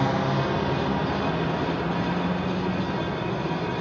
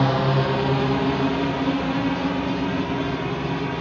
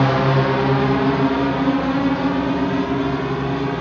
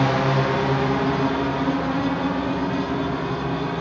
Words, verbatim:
(no speech)